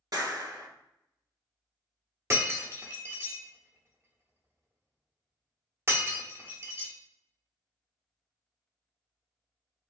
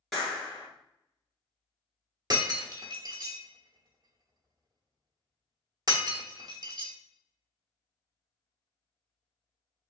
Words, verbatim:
(no speech)